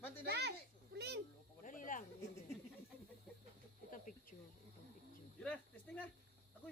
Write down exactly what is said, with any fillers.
Dad, kulin. Dali lang. Ito picture. Ito picture. Tira, testing na.